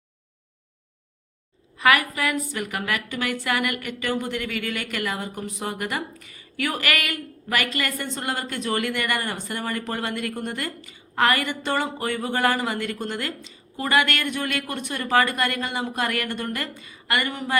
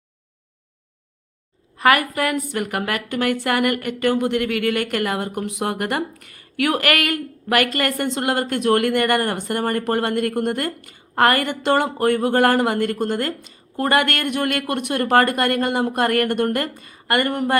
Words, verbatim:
Hi friends, welcome back to my channel. ഏറ്റവും പുതിയൊരു വീഡിയോയിലേക്ക് എല്ലാവർക്കും സ്വാഗതം. യു എയിൽ ബൈക്ക് ലൈസൻസ് ഉള്ളവർക്ക് ജോലി നേടാനൊരു അവസരമാണ് ഇപ്പോൾ വന്നിരിക്കുന്നത്. ആയിരത്തോളം ഒഴിവുകളാണ് വന്നിരിക്കുന്നത്. കൂടാതെ ഈ ഒരു ജോലിയെക്കുറിച്ച് ഒരുപാട് കാര്യങ്ങൾ നമുക്ക് അറിയേണ്ടതുണ്ട്. അതിനു മുമ്പ്